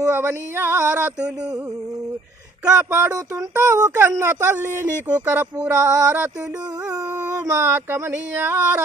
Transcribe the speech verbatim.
అవనియారతులు కాపాడుతుంటావు కన్న తల్లి నీకు కర్పూరారతులు మా కమనియార